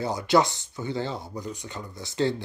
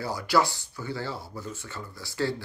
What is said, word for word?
they are, just for who they are, whether it's the colour of their skin,